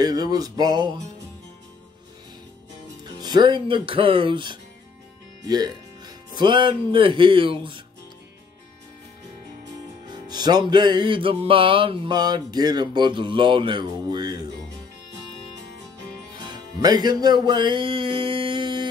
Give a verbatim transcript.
that was born, straighten the curves, yeah, flatten the hills. Someday the mind might get him, but the law never will. Making their way